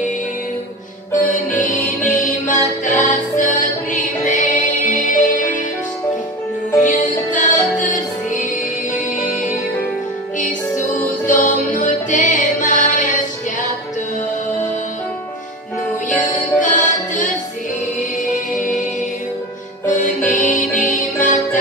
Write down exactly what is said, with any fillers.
în inima ta să primești. Nu-i încă târziu, Iisus Domnul te mai așteaptă. Nu-i încă târziu, în inima